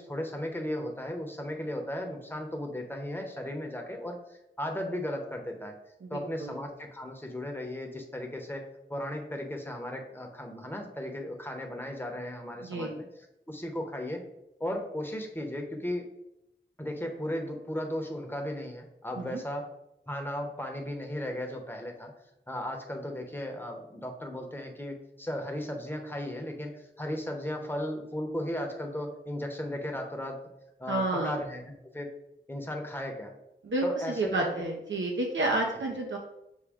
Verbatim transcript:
थोड़े समय के लिए होता है, उस समय के लिए होता है, नुकसान तो वो देता ही है शरीर में जाके और आदत भी गलत कर देता है। तो अपने बिल्कुल। समाज के खानों से जुड़े रहिए, जिस तरीके से पौराणिक तरीके से हमारे अ, ख है ना? तरीके खाने बनाए जा रहे हैं हमारे समाज में, जी। उसी को खाइए और कोशिश कीजिए क्योंकि देखिए पूरे दो पूरा दोष उनका भी नहीं है। अब हुँ। वैसा खाना-पानी भी नहीं रह गया जो पहले था। अ, आजकल तो देखिए अ, डॉक्टर बोलते हैं कि स हरी सब्जियाँ खाइए, लेकिन हरी सब्जियाँ, फल-फूल को ही आजकल तो इंजेक्शन देके रातों-रात अ, पका हाँ। रहे हैं, तो फिर इंसान खाए क्या? तो बिल्कुल सही ऐसे में बात है। जी, देखिए आज का जी। जो दौ